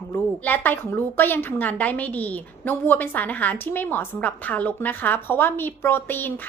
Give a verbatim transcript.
ของลูกและไตของลูกก็ยังทำงานได้ไม่ดีนมวัวเป็นสารอาหารที่ไม่เหมาะสำหรับทารกนะคะเพราะว่ามีโปรตีนไข